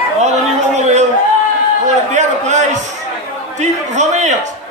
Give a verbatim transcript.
We hadden nu gewonnen voor de derde prijs, Team van Eert.